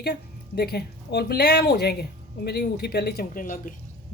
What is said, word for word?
ठीक है, देखें और मुलायम हो जाएंगे। और मेरी अंगूठी पहले चमकने लग गई।